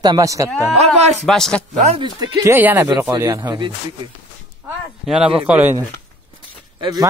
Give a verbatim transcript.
boshqatdan. Boshqatdan. Keyin yana biri qolgan. Yana bir qoladi.